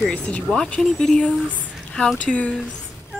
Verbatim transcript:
Curious, did you watch any videos? How-tos?